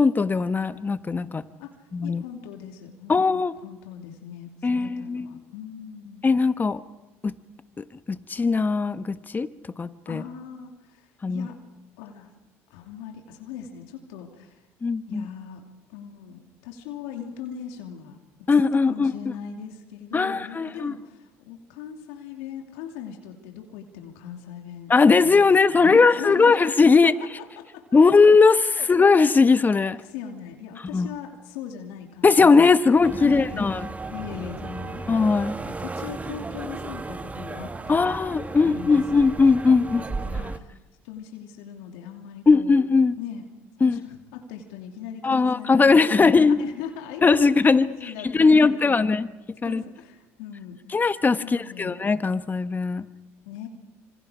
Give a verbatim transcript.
本島ではななく、なんか、あ、に、本島です。あ本島本あ。島ですね、え住んでたのは。うーん。え、なんか、うう内なぐちとかって、ああ、あのいや、あら、あんまり、あ、そうですね、ちょっと、いやうんうん。ー、うん、多少はイントネーションがうんうんう違うかもしれんうん。ないですけれああ、ど、まあ、でも、はいはい。関西弁関西の人ってどこ行っても関西弁あ、ですよね。それがすごい不思議。ものすごい不思議、それ。ですよね。いや、私ははそうじゃない関西ですよね、すごい綺麗はい。な。いえいえ、とんでもない。はい。うちのお母さんもああ、うんうんうんですよ。うんうんうん。だから、人見知りするので、あんまりうんうんこう、ね、うん。うん。会った人にいきなり関ああ、西弁っていうのは、相手確かに。関西人だと人によって思われる。はね、惹かれ好そうそう。うん。きな人は好きですけどね、関西弁。ね。